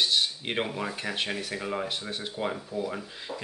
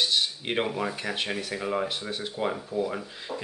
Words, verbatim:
You don't want to catch anything alight, so this is quite important.